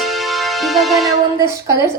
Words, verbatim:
ಇವಾಗ ನಾವು ಒಂದಷ್ಟು ಕಲರ್ಸ್